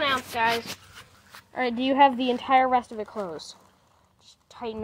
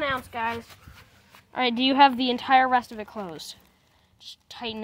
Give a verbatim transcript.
Ounce, guys. Alright, do you have the entire rest of it closed? Just tighten it.